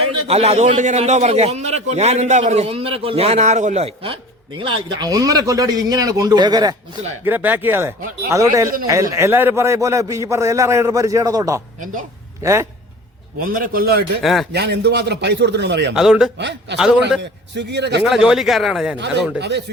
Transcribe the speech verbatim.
അല്ല അതുകൊണ്ട് ഞാൻ എന്തോ പറഞ്ഞ ഞാൻ എന്താ പറഞ്ഞു ഞാൻ ആറ് കൊല്ലമായി നിങ്ങൾ ഒന്നര കൊല്ലോട് ഇത് ഇങ്ങനെയാണ് കൊണ്ടുപോകുന്നത് ഇങ്ങനെ പാക്ക് ചെയ്യാതെ. അതുകൊണ്ട് എല്ലാവരും പറയും പോലെ ഈ പറഞ്ഞ എല്ലാ റൈഡർമാരും ചെയ്യണതോട്ടോ എന്തോ ഏഹ് ഒന്നര കൊല്ലമായിട്ട് ഞാൻ എന്തുമാത്രം പൈസ കൊടുത്തിട്ടുണ്ടെന്ന് അറിയാം. അതുകൊണ്ട് അതുകൊണ്ട് നിങ്ങളെ ജോലിക്കാരനാണ് ഞാൻ. അതുകൊണ്ട്